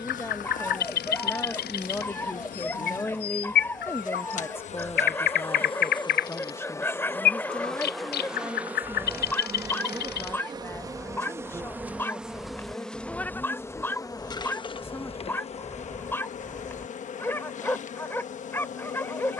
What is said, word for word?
Down the corners of his mouth, he nodded his head knowingly, and then quite spoiled the desired effect of doggishness. And his delightfully candid smile, he would have liked to add, what about this too far? So much better.